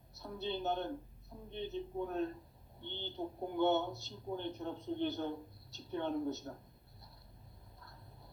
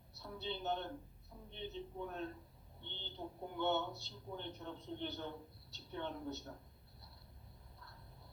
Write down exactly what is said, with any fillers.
삼재의 날은 삼재의 직권을 이 독권과 신권의 결합 속에서 집행하는 것이다.